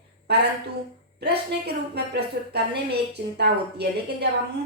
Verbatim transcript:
परंतु प्रश्न के रूप में प्रस्तुत करने में एक चिंता होती है। लेकिन जब हम